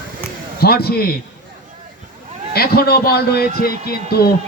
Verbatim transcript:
hot hit, এখনো বল রয়েছে কিন্তু